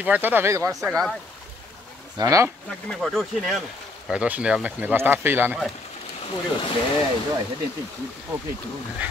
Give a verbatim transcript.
Vai toda vez, agora cegado. Não é não? Só que me cortou o chinelo. Cortou o chinelo, né? Que o negócio tá feio lá, né? Furei os pés, olha, arrebentei tudo, coloquei tudo.